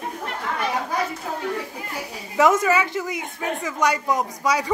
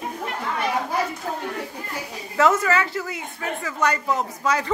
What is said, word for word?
Those are actually expensive light bulbs, by the way.